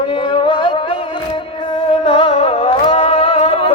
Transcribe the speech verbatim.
Yeah.